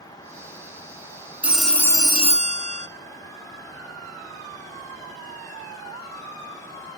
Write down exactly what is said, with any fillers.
(no speech)